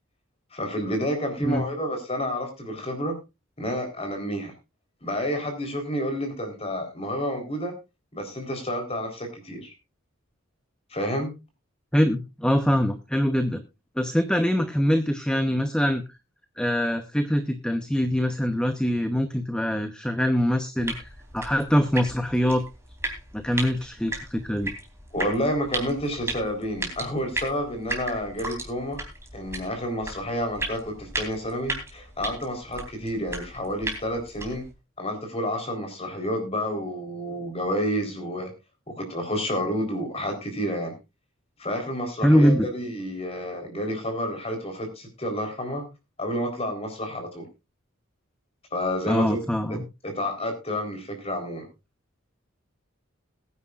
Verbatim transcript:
ففي البداية كان في مم. موهبة، بس أنا عرفت بالخبرة إن أنا أنميها. بقى أي حد يشوفني يقول لي أنت أنت موهبة موجودة، بس أنت اشتغلت على نفسك كتير. فاهم؟ حلو، اه فاهمك، حلو جدا. بس انت ليه ما كملتش يعني مثلا آه، فكرة التمثيل دي؟ مثلا دلوقتي ممكن تبقى شغال ممثل او حتى في مسرحيات، ما كملتش ليه في الفكرة دي؟ والله ما كملتش لسببين. أول سبب إن أنا جالي تروما، إن آخر مسرحية عملتها كنت في تانية ثانوي. عملت مسرحيات كتير يعني، في حوالي ثلاث سنين عملت فوق العشر مسرحيات بقى وجوايز و... وكنت بخش عروض وحاجات كتيرة يعني. في آخر حلو مسرحية جدا. جالي جالي خبر حالة وفاة ستي الله يرحمها قبل ما أطلع المسرح على طول. فزي ما اه تقول فاهم. ات- اتعقدت بقى من الفكرة عموما.